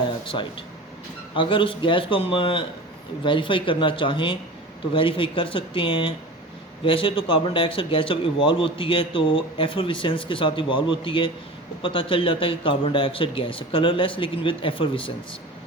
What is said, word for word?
Dioxide. अगर उस gas को हम वेरीफाई करना चाहें तो वेरीफाई कर सकते हैं। वैसे तो कार्बन डाइऑक्साइड गैस जब इवॉल्व होती है तो एफरविसेंस के साथ इवॉल्व होती है, वो पता चल जाता है कि कार्बन डाइऑक्साइड गैस है, कलरलेस लेकिन विद एफरविसेंस।